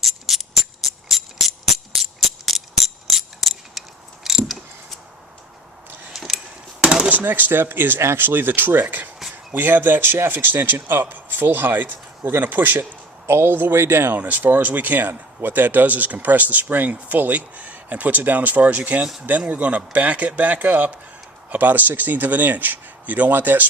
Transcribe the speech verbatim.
Now this next step is actually the trick. We have that shaft extension up full height. We're going to push it all the way down as far as we can. What that does is compress the spring fully and puts it down as far as you can. Then we're going to back it back up about a sixteenth of an inch. You don't want that